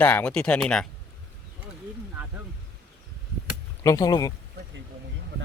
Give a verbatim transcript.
ด่าว่าที่แทนนี่นะลงทั้งลุง